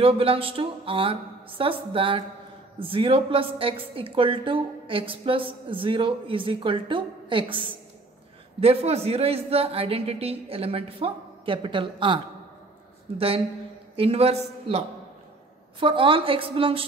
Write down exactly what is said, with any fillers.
zero belongs to R such that zero plus x equal to x plus zero is equal to x. Therefore, zero is the identity element for capital R. Then inverse law. For all x belongs